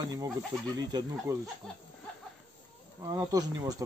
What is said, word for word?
Они могут поделить одну козочку. Она тоже не может